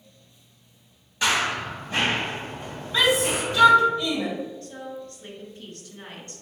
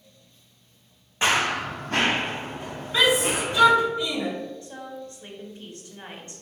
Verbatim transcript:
Been stuck in it. So sleep in peace tonight.